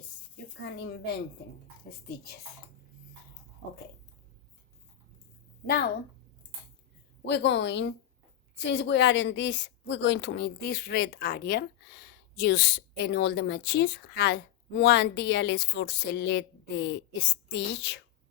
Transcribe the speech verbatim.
You can invent stitches. Okay. Now we're going, since we are in this, we're going to make this red area. Use in all the machines have one D L S for select the stitch